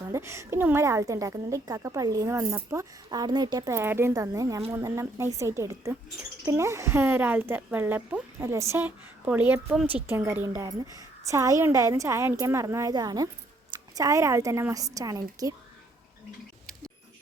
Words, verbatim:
പിന്നെ ഉമ്മ രാവിലത്തെ ഉണ്ടാക്കുന്നുണ്ട്. ഇക്കാക്ക പള്ളിയിൽ നിന്ന് വന്നപ്പോൾ അവിടെ നിന്ന് കിട്ടിയ പേടയും തന്ന് ഞാൻ മൂന്നെണ്ണം നൈസായിട്ട് എടുത്തു. പിന്നെ രാവിലത്തെ വെള്ളപ്പും രസേ പൊളിയപ്പും ചിക്കൻ കറി ഉണ്ടായിരുന്നു. ചായ ഉണ്ടായിരുന്നു. ചായ അടിക്കാൻ മറന്നുപോയതാണ്. ചായ രാവിലെ തന്നെ മസ്റ്റാണ് എനിക്ക്.